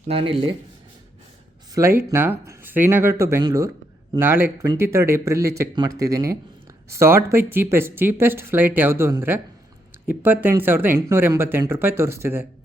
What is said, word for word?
ನಾನಿಲ್ಲಿ ಫ್ಲೈಟ್ನ ಶ್ರೀನಗರ್ ಟು ಬೆಂಗಳೂರು ನಾಳೆ twenty third ಏಪ್ರಿಲ್ಲಿ check ಮಾಡ್ತಿದ್ದೀನಿ. Sort by cheapest cheapest flight ಯಾವುದು ಅಂದರೆ ಇಪ್ಪತ್ತೆಂಟು ಸಾವಿರದ ಎಂಟುನೂರ ಎಂಬತ್ತೆಂಟು ರೂಪಾಯಿ ತೋರಿಸ್ತಿದೆ.